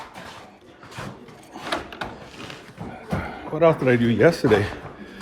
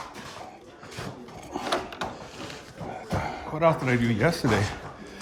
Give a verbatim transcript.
What else did I do yesterday?